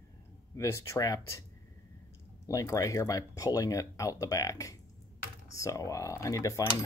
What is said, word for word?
this trapped link right here by pulling it out the back. So uh, I need to find